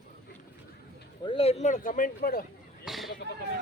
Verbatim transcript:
ಒಳ್ಳೆ ಇದು ಮಾಡು, ಕಮೆಂಟ್ ಮಾಡು.